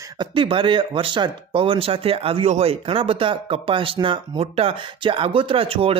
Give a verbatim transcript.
અતિ ભારે વરસાદ પવન સાથે આવ્યો હોય, ઘણા બધા કપાસના મોટા જે આગોતરા છોડ